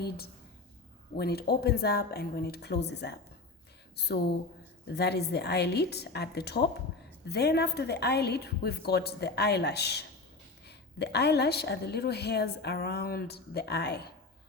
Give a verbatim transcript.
when it opens up and when it closes up. So that is the eyelid at the top. Then after the eyelid, we've got the eyelash. The eyelash are the little hairs around the eye.